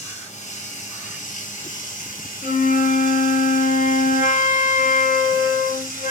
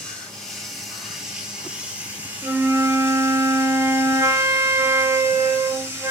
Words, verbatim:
(no speech)